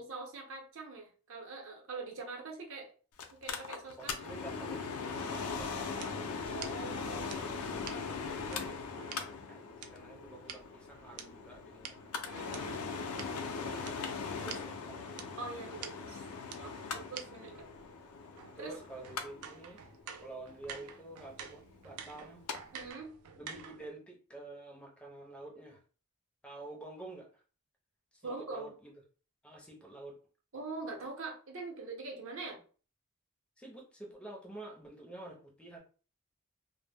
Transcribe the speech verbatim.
sausnya kacang ya. Kalau uh, kalau di Jakarta sih kayak kayak pakai saus kacang. Oh iya. Bagus mereka. Terus kalau di sini Kepulauan Riau itu atau Batam hmm? lebih identik ke makanan lautnya. Tahu gonggong nggak? Seafood laut gitu. Ah, seafood laut. Oh, nggak tahu Kak. Itu yang bentuknya kayak gimana ya? Seafood, seafood laut cuma bentuknya warna putih.